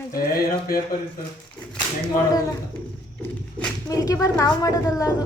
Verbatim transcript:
ಏ ಏನೋ ಪೇಪರ್ ಇತ್ತು ಹೆಂಗ್ ಮಾಡೋದು ಮಿಲ್ಕಿ ಬಾರ್ ನಾವು ಮಾಡೋದಲ್ಲ ಅದು